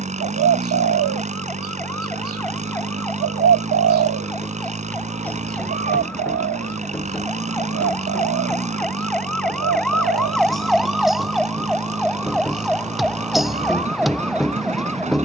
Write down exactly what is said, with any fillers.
(no speech)